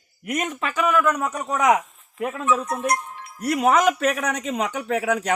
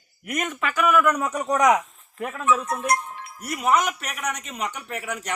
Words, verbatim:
ఈ పక్కన ఉన్నటువంటి మొక్కలు కూడా పీకడం జరుగుతుంది. ఈ మొక్కలు పీకడానికి మొక్కలు పీకడానికి